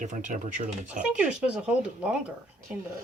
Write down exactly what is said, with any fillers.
different temperature to the touch. I think you were supposed to hold it longer in the